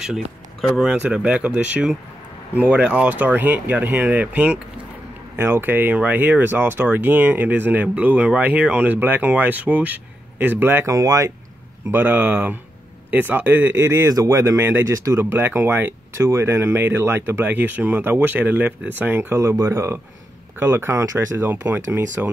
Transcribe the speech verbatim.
Actually curve around to the back of the shoe. More that all-star hint, got a hint of that pink. And okay, and right here is all-star again. It is in that blue, and right here on this black and white swoosh, it's black and white, but uh it's it, it is the Weatherman. They just threw the black and white to it and it made it like the Black History Month. I wish they had left it the same color, but uh color contrast is on point to me, so